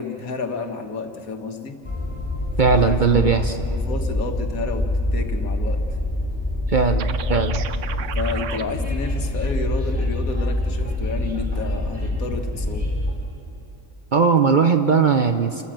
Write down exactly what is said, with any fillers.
بيتهرى بقى مع الوقت، فاهم قصدي؟ فعلا ده اللي بيحصل. فاصل اه بتتهرى وبتتاكل مع الوقت. فعلا فعلا. فانت لو عايز تنافس في اي رياضه، الرياضه اللي انا اكتشفته يعني ان انت هتضطر تتصاب. اه ما الواحد بقى انا يعني